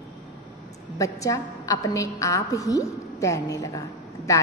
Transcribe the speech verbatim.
बच्चा अपने आप ही तैरने लगा।